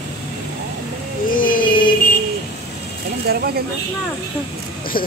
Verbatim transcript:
Anong darba ganun?